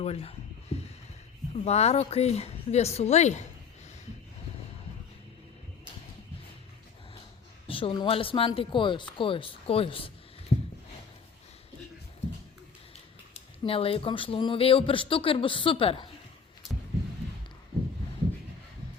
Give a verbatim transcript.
Varo kai viesulai. Šaunuolis man tai kojus, kojus, kojus. Nelaikom šlaunų vėjų pirštuką ir bus super.